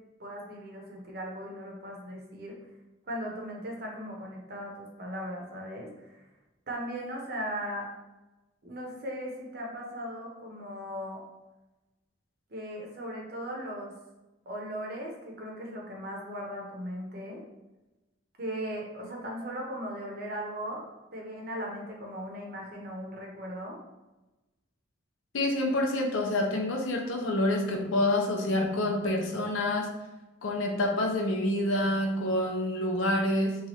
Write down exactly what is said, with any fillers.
puedas vivir o sentir algo y no lo puedas decir cuando tu mente está como conectada a tus palabras, ¿sabes? También, o sea, no sé si te ha pasado como que sobre todo los olores, que creo que es lo que más guarda tu mente, que, o sea, tan solo como de oler algo, te viene a la mente como una imagen o un recuerdo. Sí, cien por ciento. O sea, tengo ciertos olores que puedo asociar con personas, con etapas de mi vida, con lugares.